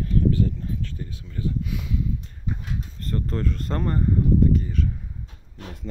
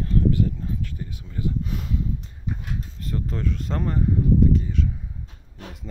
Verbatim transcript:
Обязательно четыре самореза. Все то же самое, вот такие же.